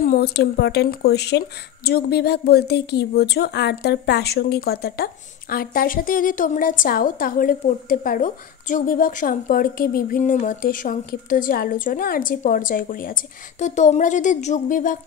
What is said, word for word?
Most important question যোগ বিভাগ বলতে কি বোঝো আর তার প্রাসঙ্গিকতাটা। আর তার সাথে যদি তোমরা চাও তাহলে পড়তে পারো যোগ বিভাগ সম্পর্কে বিভিন্ন মতের সংক্ষিপ্ত যে আলোচনা আর যে পর্যায়গুলি আছে। তো তোমরা যদি যোগ বিভাগ